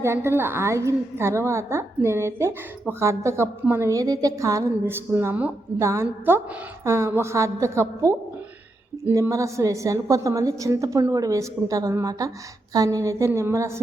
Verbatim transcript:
గంటలు ఆగిన తర్వాత నేనైతే ఒక అర్ధ కప్పు మనం ఏదైతే కారం తీసుకున్నామో దాంతో ఒక అర్ధ కప్పు నిమ్మరసం వేసాను. కొంతమంది చింతపండు కూడా వేసుకుంటారనమాట, కానీ నేనైతే నిమ్మరసం